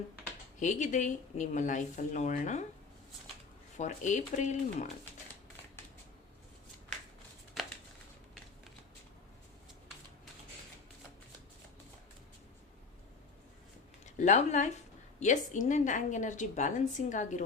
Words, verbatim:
ಹೇಗಿದೆ ನಿಮ್ಮ ಲೈಫಲ್ಲಿ ನೋಡೋಣ. For April month love life, S, in and Yang energy balancing ಆಗಿರೋ